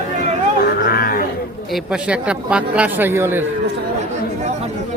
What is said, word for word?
এই পাশে একটা পাকড়া শাহিওয়ালের